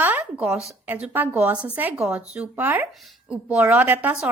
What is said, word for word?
গছ এজোপা গছ আছে গছজোপাৰ ওপৰত এটা